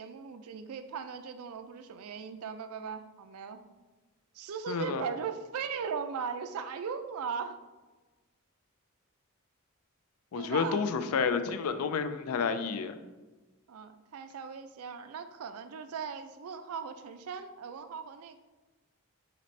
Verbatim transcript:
节目录制，你可以判断这栋楼不是什么原因的，叭叭叭，好没了。思思这本就废了嘛，有啥用啊？我觉得都是废的，基本都没什么太大意义。啊，看一下魏仙儿，那可能就是在问号和陈山，呃，问号和那个。